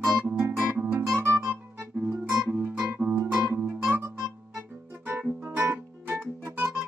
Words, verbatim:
(no speech)